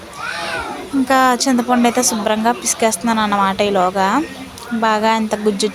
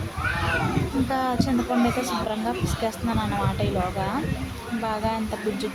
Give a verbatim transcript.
ఇంకా చింతపండు అయితే శుభ్రంగా పిసికేస్తున్నాను అన్నమాట. ఈలోగా బాగా ఇంత గుజ్జు